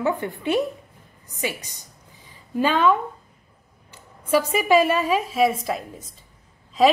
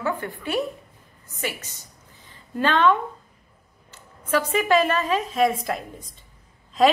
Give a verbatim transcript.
number fifty-six. Now सबसे पहला है हेयर स्टाइलिस्ट.